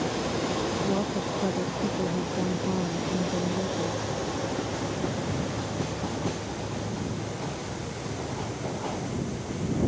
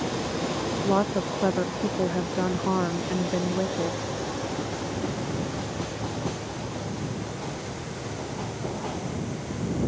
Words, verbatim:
Lots of clever people have done harm and been wicked.